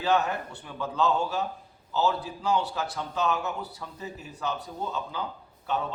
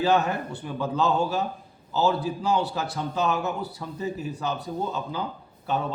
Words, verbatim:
किया है उसमें बदलाव होगा और जितना उसका क्षमता होगा उस क्षमता के हिसाब से वो अपना कारोबार